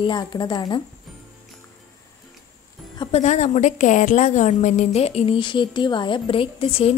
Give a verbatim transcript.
ാക്കുന്നതാണ്. അപ്പോൾ ഇതാ നമ്മുടെ കേരള ഗവൺമെൻറ്റിൻ്റെ ഇനീഷ്യേറ്റീവായ ബ്രേക്ക് ദ ചെയിൻ